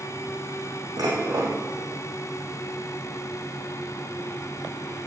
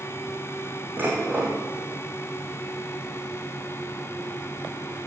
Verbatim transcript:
(no speech)